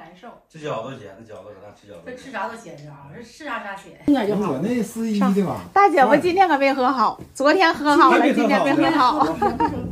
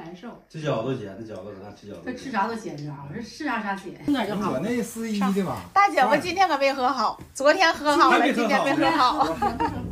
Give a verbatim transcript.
难受。吃饺子咸，这饺子搁那吃饺子。这吃啥都咸着，这吃啥啥咸。听点就好。我那四一的吧。大姐，我今天可没喝好，昨天喝好，今天没喝好。